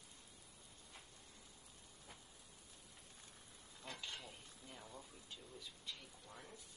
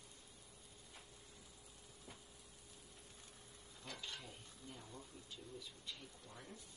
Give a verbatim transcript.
Okay, now what we do is we take one